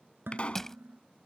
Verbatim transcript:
(no speech)